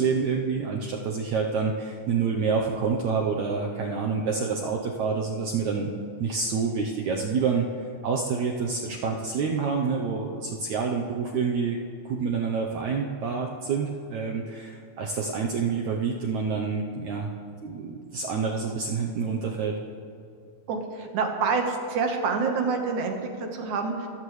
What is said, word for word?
Leben irgendwie, anstatt dass ich halt dann eine Null mehr auf dem Konto habe oder, keine Ahnung, ein besseres Auto fahre oder so, das ist mir dann nicht so wichtig. Also lieber ein austariertes, entspanntes Leben haben, ne, wo Sozial und Beruf irgendwie gut miteinander vereinbar sind, ähm, als das eins irgendwie überwiegt und man dann, ja, das andere so ein bisschen hinten runterfällt. Okay. Na, war jetzt sehr spannend, einmal den Einblick dazu haben,